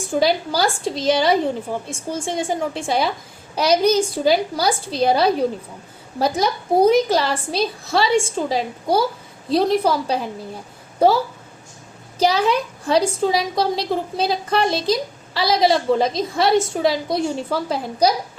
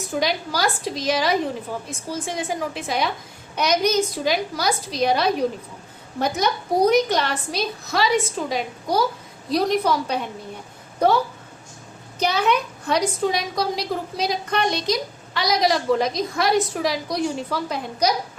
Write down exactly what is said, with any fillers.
Student must wear a uniform. School से जैसे notice आया every student must wear a uniform, मतलब पूरी क्लास में हर स्टूडेंट को यूनिफॉर्म पहननी है। तो क्या है, हर स्टूडेंट को हमने ग्रुप में रखा लेकिन अलग अलग बोला कि हर स्टूडेंट को यूनिफॉर्म पहनकर